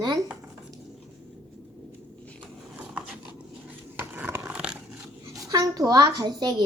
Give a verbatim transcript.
는 황토와 갈색이